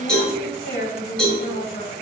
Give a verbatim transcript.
Now prepare to do the